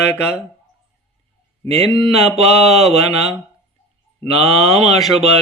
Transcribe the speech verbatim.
ನಿನ್ನ ಪಾವನ ನಾಮ ಶುಭ